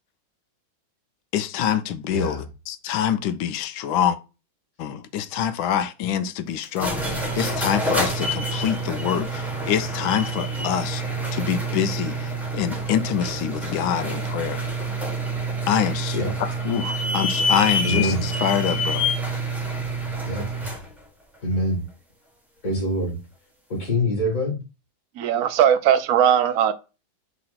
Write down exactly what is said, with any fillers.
It's time to Yeah. build. It's time to be strong. It's time for our hands to be strong. It's time for us to complete the work. It's time for us to be busy in intimacy with God in prayer. I am, s- Yeah. ooh, I'm, s- I am just Amen. fired up, bro. Yeah. Amen. Praise the Lord. Joaquin, you there, bud? Yeah, I'm sorry, Pastor Ron. Uh,